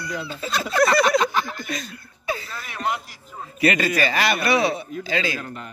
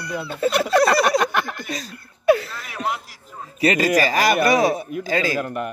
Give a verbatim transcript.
கேட்டுருச்சு bro